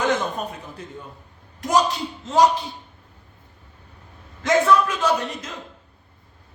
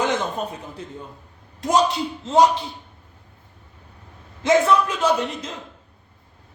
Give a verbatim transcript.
les enfants fréquenter dehors. Toi qui, moi qui. L'exemple doit venir d'eux.